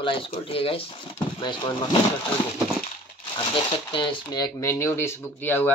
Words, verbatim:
School. ठीक है guys, मैं इसको अनबॉक्सिंग करता हूँ। देखिए आप देख सकते हैं इसमें एक मेन्यू डिश बुक दिया हुआ है।